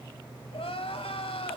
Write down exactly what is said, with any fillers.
(no speech)